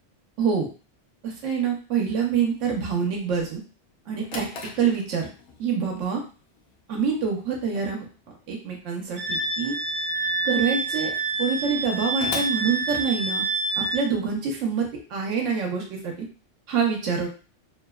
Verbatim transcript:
हो. कसं आहे ना, पहिलं मेन तर भावनिक बाजू आणि प्रॅक्टिकल विचार, की बाबा आम्ही दोघं तयार आहोत एकमेकांसाठी, की करायचंय कोणीतरी दबाव आणतात म्हणून तर नाही ना. आपल्या दोघांची संमती आहे ना या गोष्टीसाठी, हा विचार होता.